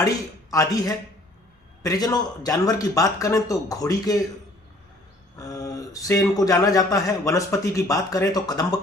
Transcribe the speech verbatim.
गाड़ी आदि है। प्रियजनों, जानवर की बात करें तो घोड़ी के से इनको जाना जाता है। वनस्पति की बात करें तो कदम्ब